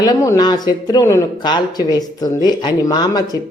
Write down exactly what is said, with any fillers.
బలము నా శత్రువులను కాల్చివేస్తుంది అని మామ చెప్పి